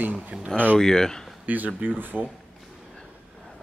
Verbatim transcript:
condition. Oh yeah. These are beautiful.